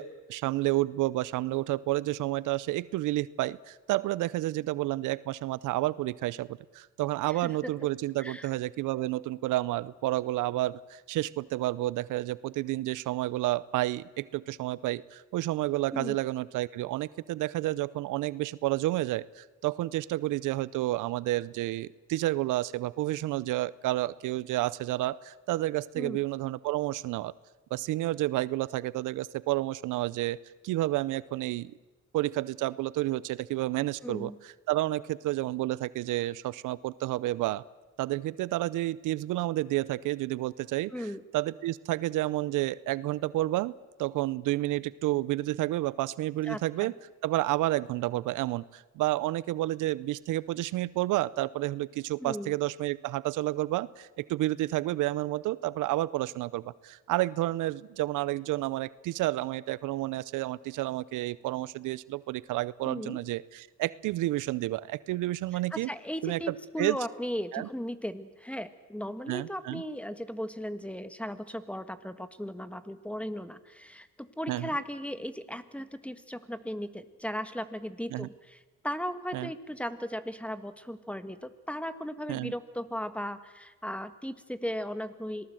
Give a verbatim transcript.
সামলে উঠবো বা সামলে ওঠার পরে যে সময়টা আসে একটু রিলিফ পাই। তারপরে দেখা যায় যেটা বললাম যে এক মাসের মাথায় আবার পরীক্ষা আইসা পড়ে। তখন আবার নতুন করে চিন্তা করতে হয় যে কিভাবে নতুন করে আমার পড়াগুলা আবার শেষ করতে পারবো। দেখা যায় যে প্রতিদিন যে সময়গুলা পাই, একটু, একটু সময় পাই, ওই সময়গুলা হুম, কাজে লাগানোর ট্রাই করি। অনেক ক্ষেত্রে দেখা যায় যখন অনেক বেশি পড়া জমে যায়, তখন চেষ্টা করি যে হয়তো আমাদের যেই টিচার গুলা আছে বা প্রফেশনাল যা কারা কেউ যে আছে যারা, তাদের কাছ থেকে হুম, বিভিন্ন ধরনের পরামর্শ নেওয়ার। বা সিনিয়র যে ভাইগুলা থাকে তাদের কাছ থেকে পরামর্শ নেওয়া যে কিভাবে আমি এখন এই পরীক্ষার যে চাপগুলো তৈরি হচ্ছে এটা কিভাবে ম্যানেজ হুম, করব। তারা অনেক ক্ষেত্রে যেমন বলে থাকে যে সবসময় পড়তে হবে বা তাদের ক্ষেত্রে তারা যেই টিপস গুলো আমাদের দিয়ে থাকে যদি বলতে চাই, হুম, তাদের টিপস থাকে যেমন যে এক ঘন্টা পড়বা, তখন দুই মিনিট একটু বিরতি থাকবে বা পাঁচ মিনিট বিরতি থাকবে, আচ্ছা। তারপর আবার এক ঘন্টা পড়বা এমন। বা অনেকে বলে যে বিশ থেকে পঁচিশ মিনিট পড়বা, তারপরে হলো কিছু পাঁচ হুম, থেকে দশ মিনিট একটু হাঁটাচলা করবা, একটু বিরতি থাকবে ব্যায়ামের মতো, তারপরে আবার পড়াশোনা করবা। আরেক ধরনের যেমন আরেকজন আমার এক টিচার, আমার এটা এখনো মনে আছে। আমার টিচার আমাকে এই পরামর্শ দিয়েছিল পরীক্ষার আগে পড়ার হুম। জন্য যে অ্যাক্টিভ রিভিশন দিবা। অ্যাক্টিভ রিভিশন মানে কি? আচ্ছা, এই যে তুমি একটা টিপস গুলো পেজ আপনি হ্যাঁ, যখন নিতেন, হ্যাঁ? নরমালি হ্যাঁ, তো হ্যাঁ, আপনি আ যেটা বলছিলেন যে সারা বছর পড়াটা আপনার পছন্দ না বা আপনি পড়েনও না। তো হ্যাঁ, পরীক্ষার হ্যাঁ, আগে গিয়ে এই যে এত, এত টিপস যখন আপনি নিতেন, যারা আসলে আপনাকে দিত, হ্যাঁ, তারাও হয়তো হ্যাঁ, একটু জানতো যে আপনি সারা বছর পড়েননি। তো তারা কোনোভাবে হ্যাঁ। বিরক্ত হওয়া বা আ টিপস দিতে অনাগ্রহী